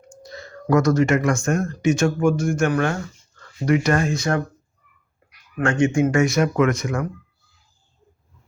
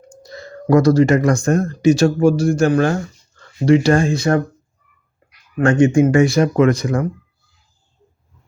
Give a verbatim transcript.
গত দুইটা ক্লাসে টিচক পদ্ধতিতে আমরা দুইটা হিসাব নাকি তিনটা হিসাব করেছিলাম।